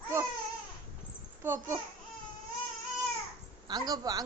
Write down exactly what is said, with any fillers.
போ போ போ அங்க போ.